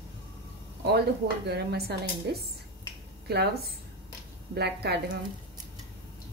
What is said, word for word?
all the whole garam masala in this, cloves, black cardamom,